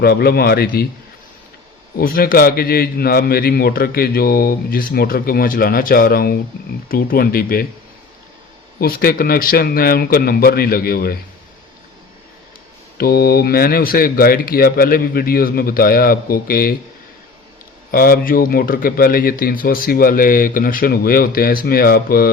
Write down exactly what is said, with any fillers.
Problem आ रही थी। उसने कहा कि जी जनाब मेरी मोटर के जो जिस मोटर को मैं चलाना चाह रहा हूँ टू ट्वेंटी पे, उसके कनेक्शन है उनका नंबर नहीं लगे हुए। तो मैंने उसे गाइड किया, पहले भी वीडियोस में बताया आपको कि आप जो मोटर के पहले ये तीन सौ अस्सी वाले कनेक्शन हुए होते हैं, इसमें आप